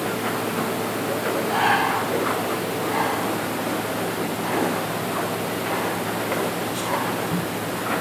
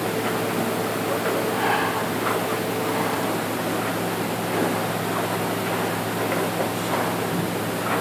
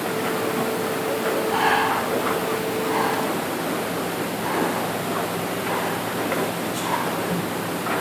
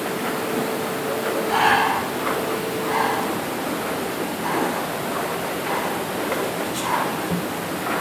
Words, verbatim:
(no speech)